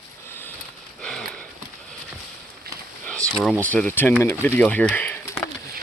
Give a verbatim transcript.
So we're almost at a ten minute video here.